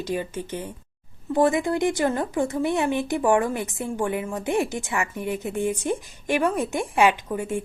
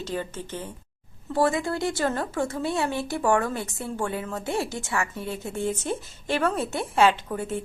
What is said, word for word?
ভিডিওর দিকে। বোঁদে তৈরির জন্য প্রথমেই আমি একটি বড় মিক্সিং বোলের মধ্যে একটি ছাঁকনি রেখে দিয়েছি এবং এতে অ্যাড করে দিচ্ছি